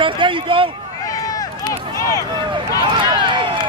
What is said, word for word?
There you go.